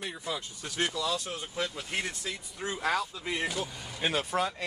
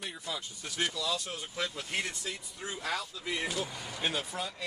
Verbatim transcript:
Major functions. This vehicle also is equipped with heated seats throughout the vehicle in the front and